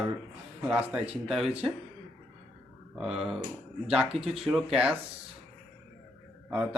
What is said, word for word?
রাস্তায় ছিনতাই হয়েছে। যা কিছু ছিল ক্যাশ